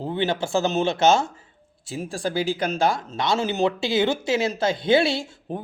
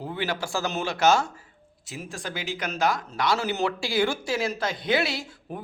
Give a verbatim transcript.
ಹೂವಿನ ಪ್ರಸಾದ ಮೂಲಕ ಚಿಂತಿಸಬೇಡಿ ಕಂದ, ನಾನು ನಿಮ್ಮೊಟ್ಟಿಗೆ ಇರುತ್ತೇನೆ ಅಂತ ಹೇಳಿ